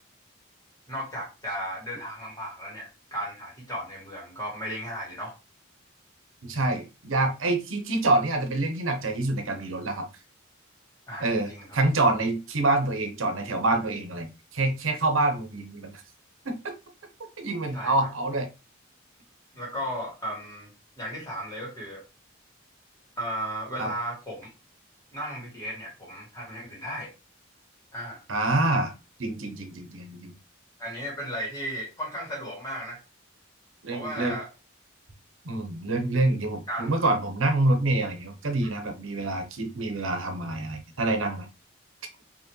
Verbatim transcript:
นอกจากจะเดินทางลำบากแล้วเนี่ยการหาที่จอดในเมืองก็ไม่ได้ง่ายเลยเนาะใช่ยากไอ้ที่ที่จอดนี่อาจจะเป็นเรื่องที่หนักใจที่สุดในการมีรถแล้วครับเออทั้งจอดในที่บ้านตัวเองจอดในแถวบ้านตัวเองอะไรแค่แค่เข้าบ้านมันมีมันยิ่งเป็นเอาเอาด้วยแล้วก็อย่างที่สามเลยก็คือเวลาผมนั่ง บี ที เอส เนี่ยผมทำอย่างอื่นได้อ่าอ่าจริงจริงจริงจริงจริงจริงอันนี้เป็นอะไรที่ค่อนข้างสะดวกมากนะเพราะว่าอืมเรื่องเรื่องอย่างนี้ผมเมื่อก่อนผมนั่งรถเมล์อะไรอย่างเงี้ยก็ดีนะแบบมีเวลาคิดมีเวลาทำอะไรอะไรถ้าได้นั่งนะ